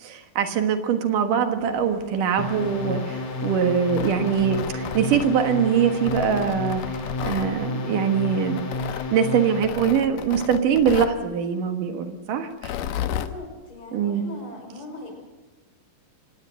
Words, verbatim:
عشان كنتم مع بعض بقى وبتلعبوا و ويعني نسيتوا بقى إن هي في بقى آآ يعني ناس تانية معاكم وهنا مستمتعين باللحظة زي ما بيقولوا، صح؟ بالضبط، يعني إحنا إمم. مهما ي